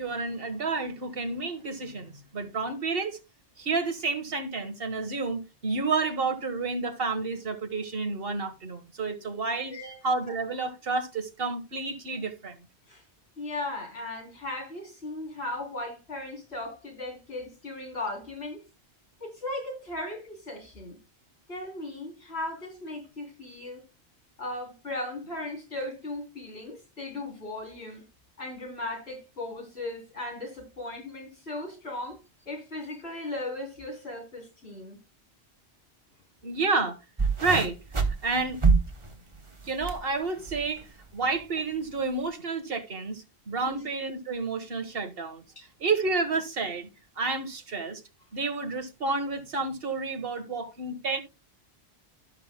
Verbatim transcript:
You are an adult who can make decisions. But brown parents hear the same sentence and assume you are about to ruin the family's reputation in one afternoon. So it's a wild how the level of trust is completely different. Yeah, and have you seen how white parents talk to their kids during arguments? It's like a therapy session. Tell me how this makes you feel. Uh, brown parents don't do feelings, they do volume and dramatic pauses and disappointment so strong it physically lowers your self esteem. Yeah, right. And you know, I would say white parents do emotional check ins, brown parents do emotional shutdowns. If you ever said, I am stressed, they would respond with some story about walking ten